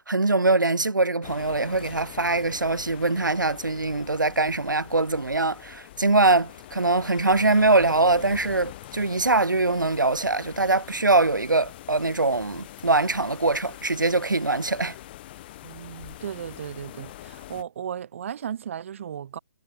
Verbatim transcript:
很久没有联系过这个朋友了，也会给他发一个消息，问他一下最近都在干什么呀，过得怎么样。尽管可能很长时间没有聊了，但是就一下就又能聊起来，就大家不需要有一个呃那种暖场的过程，直接就可以暖起来。对对对对对，我我我还想起来，就是我高